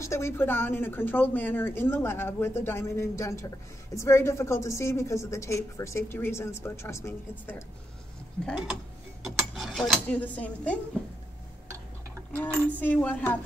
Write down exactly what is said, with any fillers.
that we put on in a controlled manner in the lab with a diamond indenter. It's very difficult to see because of the tape for safety reasons, but trust me, it's there. Okay, let's do the same thing and see what happens.